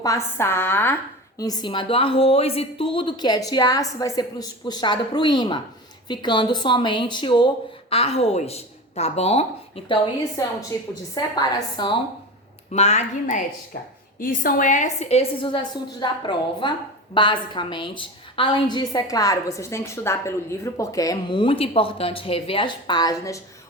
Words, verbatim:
passar em cima do arroz e tudo que é de aço vai ser puxado para o ímã, ficando somente o arroz, tá bom? Então isso é um tipo de separação magnética. E são esse, esses os assuntos da prova, basicamente. Além disso, é claro, vocês têm que estudar pelo livro, porque é muito importante rever as páginas.